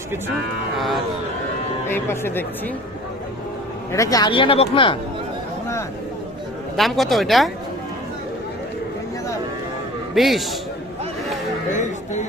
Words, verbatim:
কিছু। আর এই পাশে দেখছি এটা কি আরিয়ানা বকনা, দাম কত এটা? বিশ।